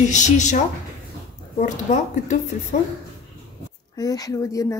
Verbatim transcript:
شيشه ورطبه كتدوب في الفم. هي الحلوه ديالنا